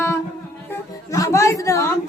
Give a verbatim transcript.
না ভাই